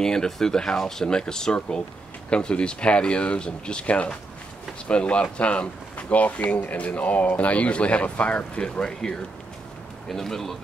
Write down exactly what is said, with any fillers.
meander through the house and make a circle, come through these patios and just kind of spend a lot of time gawking and in awe. And I usually have a fire pit right here in the middle of